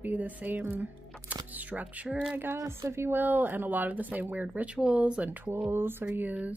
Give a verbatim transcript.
be the same structure, I guess, if you will, and a lot of the same weird rituals and tools are used.